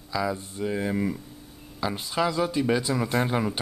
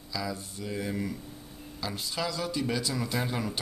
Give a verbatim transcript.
אז הנוסחה הזאת היא בעצם נותנת לנו את